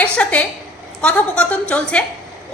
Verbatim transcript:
এর সাথে কথোপকথন চলছে।